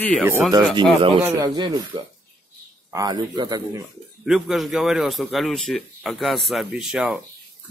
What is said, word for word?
Если он дожди же... не а, замучают. Подожди, а где Любка? А, Любка так не... Любка же говорила, что Колючий, оказывается, обещал